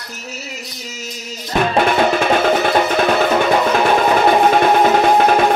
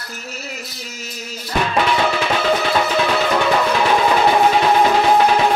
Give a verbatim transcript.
(no speech)